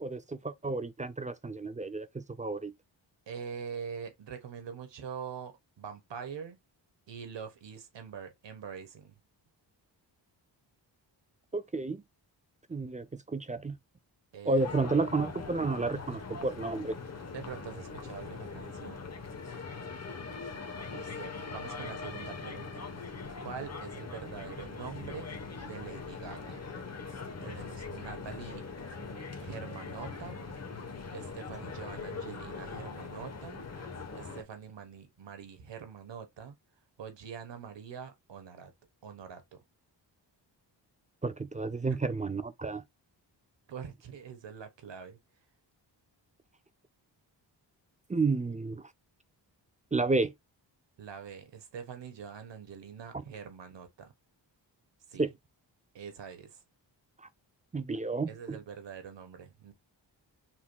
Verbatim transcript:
¿Cuál es tu favorita entre las canciones de ella, ya que es tu favorita? Eh, recomiendo mucho Vampire y Love is Embar- Embarrassing. Ok, tendría que escucharla. O de pronto la Eh, conozco, pero no la reconozco por nombre. de pronto has escuchado alguna canción. Listo, vamos con la segunda pregunta. ¿Cuál es el verdadero nombre de Lady Gaga? Tenemos Natalie Germanota, Stephanie Joan Angelina Germanota, Stephanie Mani- Marie Germanota o Gianna María Honorato. Honorato. Porque todas dicen Germanota. Porque esa es la clave. Mm, la B. La B, Stephanie Joan Angelina Germanota. Sí, Sí, esa es. vio. Ese es el verdadero nombre.